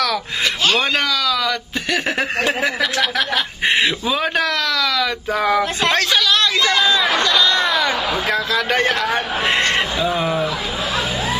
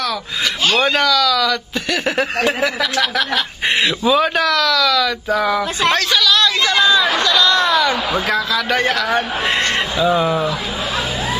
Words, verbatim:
Bunot! Bunot! Uh, ay, isa lang! Isa lang! Isa lang! Magkakadayaan. Uh,